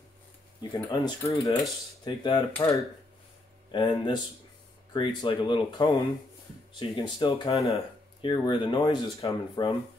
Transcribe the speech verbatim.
you can unscrew this, take that apart, and this creates like a little cone, so you can still kind of hear where the noise is coming from,